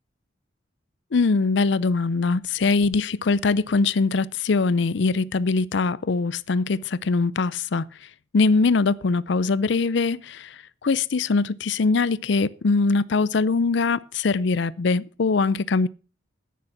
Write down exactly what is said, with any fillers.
Mh, bella domanda. Se hai difficoltà di concentrazione, irritabilità o stanchezza che non passa nemmeno dopo una pausa breve, questi sono tutti segnali che, mhmm, una pausa lunga servirebbe o anche cambi